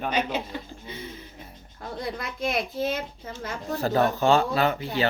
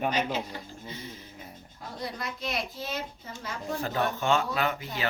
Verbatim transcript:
นอนในโลกเลยเขาเอิ้นว่าแก้เคล็ดสำหรับคนสะเดาะเคราะห์เนาะพี่เขียว